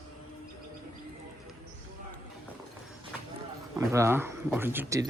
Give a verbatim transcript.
আমরা মসজিদটির